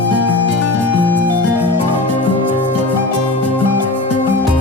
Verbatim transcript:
(no speech)